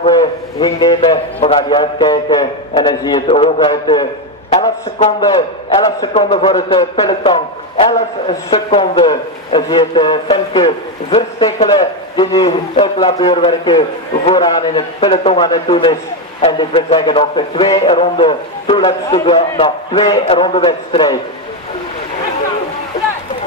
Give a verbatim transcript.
we vriendinnen, we gaan die uitkijken en dan zie je het oog uit. elf seconden, elf seconden voor het uh, peloton. elf seconden. Dan zie je het uh, Femke Versteggelen die nu het labeurwerken vooraan in het peloton aan het doen is. En dus we zeggen nog twee ronden, two laps to go, nog twee ronden wedstrijd.